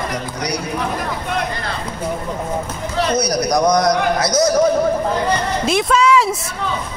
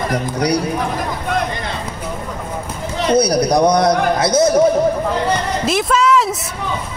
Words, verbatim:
Yang three. Uy, nabitawan. Idol! Defense!